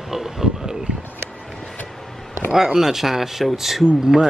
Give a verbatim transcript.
Ho, ho, ho. Alright, I'm not trying to show too much.